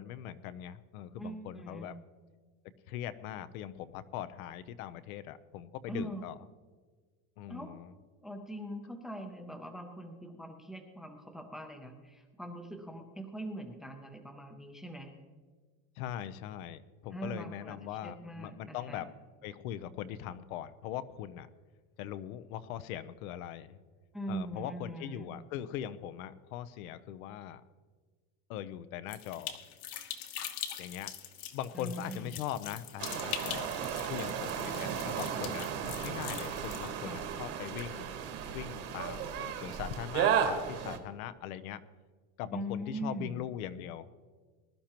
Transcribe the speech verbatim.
มันไม่เหมือนกันไงเออคือบางคนเขาแบบอืมจะเครียดมากคืออย่างผมพาสปอร์ตหายที่ต่างประเทศอะผมก็ไปเอดื่มต่อออืเอ้ามเออจริงเข้าใจเลยแบบว่าบางคนคือความเครียดความเขาแบบว่าอะไรนะความรู้สึกเขาไม่ค่อยเหมือนกันอะไรประมาณนี้ใช่ไหมใช่ๆผมอาก็เลยบางคนอาจจะแนะนำว่าเครียดมากมันมันอะฮะต้องแบบไปคุยกับคนที่ทำก่อนเพราะว่าคุณน่ะจะรู้ว่าข้อเสียมันคืออะไรอืเอ่อเพราะว่าคนที่อยู่อะคือมๆคืออย่างผมอะข้อเสียคือว่าเอ่ออยู่แต่หน้าจออย่างเงี้ยบางคอืนก็อาจจะไม่ชมอบนะการอยู่หน้าจอคืออย่างอย่างอย่างอย่างบางคนน่ะง่ายๆเลยคนบางคนน่ะชอบไปวิ่งวิ่งตามสวนสาธารณะที่ Yeah. สาธารณะอะไรเงี้ยกับอืบางคนที่ชอบวิ่งลู่มอย่างเดียว